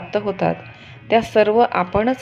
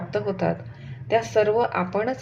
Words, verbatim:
प्राप्त होतात त्या सर्व आपणच